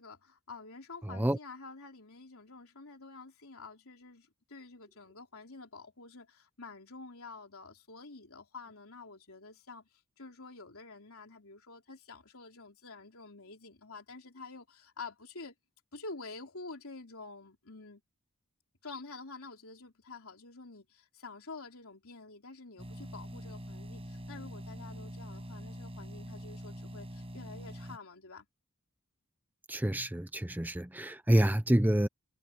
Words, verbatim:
个，啊，原生环哦。境啊，还有它里面一种这种生态多样性啊，确实是对于这个整个环境的保护是蛮重要的。所以的话呢，那我觉得像就是说有的人呐，他比如说他享受了这种自然这种美景的话，但是他又，啊，不去不去维护这种，嗯，状态的话，那我觉得就不太好。就是说你享受了这种便利，但是你又不去保护这个环境，那如果大家都这样的话，那这个环境它就是说只会越来越差嘛，对吧？确实确实是。哎呀，这个